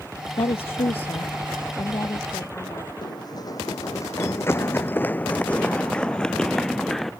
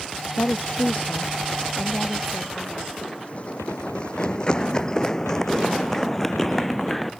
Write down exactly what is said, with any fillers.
That is true, sir, and that is their power.